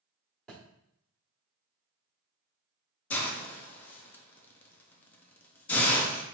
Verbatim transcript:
(no speech)